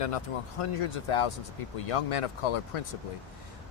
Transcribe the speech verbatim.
Nothing wrong. Hundreds of thousands of people, young men of color principally,